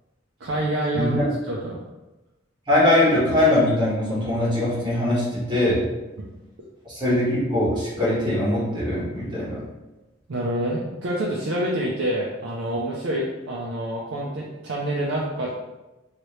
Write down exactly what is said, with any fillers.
海外読むやつちょっと。海外読んでる海外みたいなその友達が普通に話してて、それで結構しっかりテーマ持ってるみたいな。なるほどね。今日ちょっと調べてみて、あの、面白い、あの、コンテンツ、チャンネルなんか